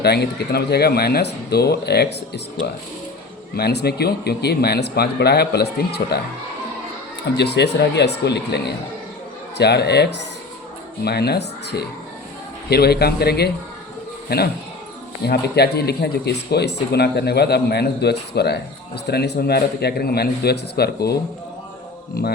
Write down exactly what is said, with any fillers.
घटाएंगे तो कितना बचेगा, माइनस दो एक्स स्क्वायर। माइनस में क्यों, क्योंकि माइनस पाँच बड़ा है प्लस तीन छोटा है। अब जो शेष रह गया इसको लिख लेंगे, चार एक्स माइनस छः। फिर वही काम करेंगे, है ना। यहाँ पे क्या चीज़ लिखे हैं, जो कि इसको इससे गुना करने के बाद अब माइनस दो एक्स स्क्वायर आए। उस तरह नहीं समझ में आ रहा तो क्या करेंगे, माइनस दो एक्स स्क्वायर को